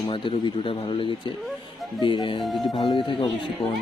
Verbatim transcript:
তোমাদেরও ভিডিওটা ভালো লেগেছে, যদি ভালো লেগে থাকে অবশ্যই